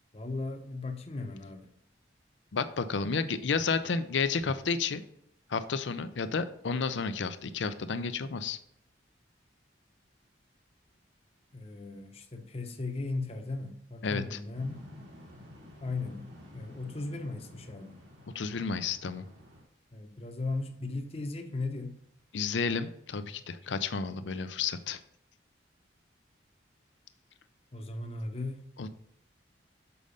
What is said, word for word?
Vallahi bir bakayım hemen abi. Bak bakalım ya ya zaten gelecek hafta içi, hafta sonu ya da ondan sonraki hafta. iki haftadan geç olmaz. Ee, işte P S G Inter değil mi? Bakalım Evet. hemen. Aynen. Ee, otuz bir Mayıs'mış abi. otuz bir Mayıs, tamam. Evet, biraz da varmış. Birlikte izleyecek mi? Ne diyor? İzleyelim tabii ki de. Kaçmamalı böyle fırsat. O zaman abi O